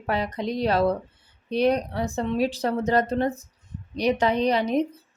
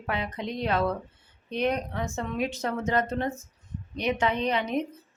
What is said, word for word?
पायाखाली यावं. हे मीठ समुद्रातूनच येत आहे आणि